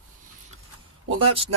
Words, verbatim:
Well, that's